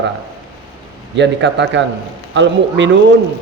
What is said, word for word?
yang dikatakan al-mu'minun